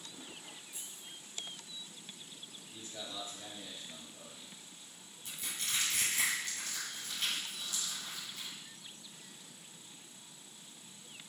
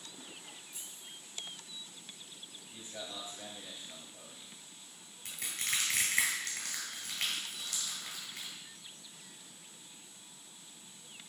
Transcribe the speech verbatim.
He's got lots of ammunition on the boat.